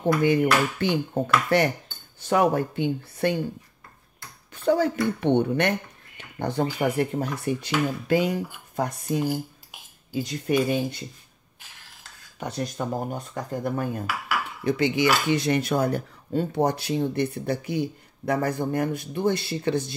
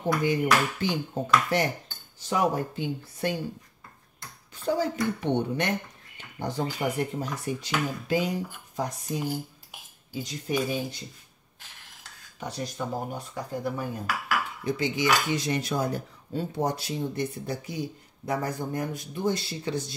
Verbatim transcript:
comerem o aipim com café, só o aipim sem... Só o aipim puro, né? Nós vamos fazer aqui uma receitinha bem facinho e diferente pra gente tomar o nosso café da manhã. Eu peguei aqui, gente, olha, um potinho desse daqui dá mais ou menos duas xícaras de